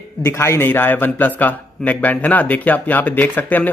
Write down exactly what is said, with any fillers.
दिखाई नहीं रहा है वन प्लस का नेक बैंड, है ना। देखिए आप यहाँ पे देख सकते हैं हमने